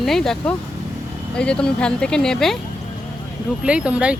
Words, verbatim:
নেই দেখো, এই যে তুমি ভ্যান থেকে নেবে, ঢুকলেই তোমরা